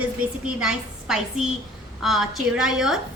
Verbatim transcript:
It's basically nice spicy uh, chevra here.